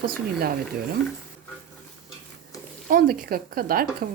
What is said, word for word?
fasulye ilave ediyorum. on dakika kadar kavuruyorum.